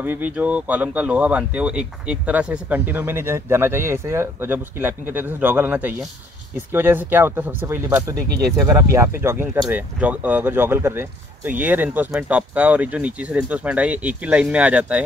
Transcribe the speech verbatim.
कभी भी जो कॉलम का लोहा बांधते हैं वो एक एक तरह से ऐसे कंटिन्यू में नहीं जाना चाहिए, ऐसे जब उसकी लैपिंग करते हैं तो जॉगर आना चाहिए। इसकी वजह से क्या होता है, सबसे पहली बात तो देखिए, जैसे अगर आप यहाँ पे जॉगिंग कर रहे हैं, जॉग अगर जॉगल कर रहे हैं तो ये रेनफोर्समेंट टॉप का और ये जो नीचे से रेनफोर्समेंट है ये एक ही लाइन में आ जाता है।